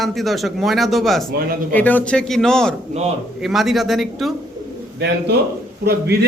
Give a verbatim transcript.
শান্তি দর্শক ময়না দোবাস, এটা হচ্ছে কি নর? নর। এই মাদিটা দেন একটু, দেন তো পুরো